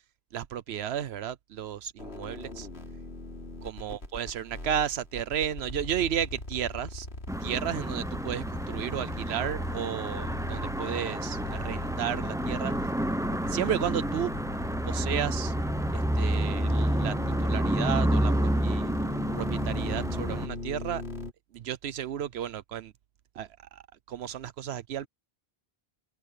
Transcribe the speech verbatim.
las propiedades, ¿verdad? Los inmuebles, como pueden ser una casa, terreno. Yo, yo diría que tierras, tierras en donde tú puedes construir o alquilar o donde puedes rentar la tierra, siempre y cuando tú poseas este, la titularidad o la propie- propietariedad sobre una tierra. Yo estoy seguro que, bueno, con, a- a- como son las cosas aquí,